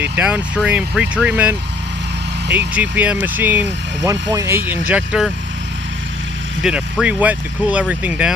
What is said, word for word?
A downstream pre-treatment eight G P M machine, a one point eight injector. Did a pre-wet to cool everything down.